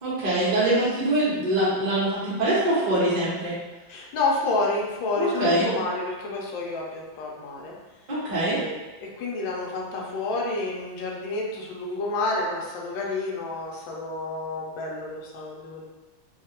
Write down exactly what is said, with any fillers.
Okay, dalle parti tue l'ha l'hanno fatto in palestra o fuori sempre? No, fuori, fuori, sul Okay. lungomare, perché poi sto io abito al mare. Okay. E e quindi l'hanno fatta fuori in un giardinetto sul lungomare, ma è stato carino, è stato bello, è stato devo